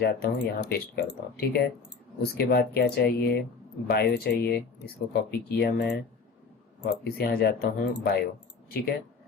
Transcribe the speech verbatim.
जाता हूँ, यहाँ पेस्ट करता हूँ, ठीक है। उसके बाद क्या चाहिए, बायो चाहिए, इसको कॉपी किया मैं, वापस यहाँ जाता हूँ बायो, ठीक है।